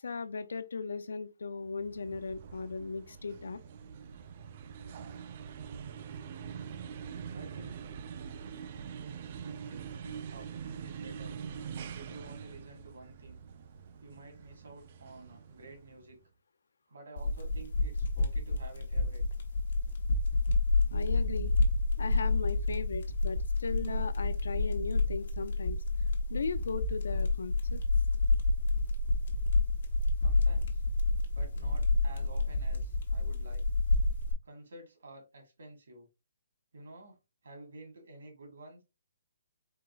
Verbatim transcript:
uh, better to listen to one genre or mixed it up. Absolutely. If you only listen to one thing, you might miss out on uh, great music. But I also think it's okay to have a favorite. I agree. I have my favorites, but still uh, I try a new thing sometimes. Do you go to the concerts? Sometimes, but not as often as I would like. Concerts are expensive. You know, have you been to any good ones?